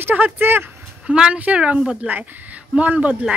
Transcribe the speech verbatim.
এটা হচ্ছে মানুষের রং বদলায়, মন বদলায়।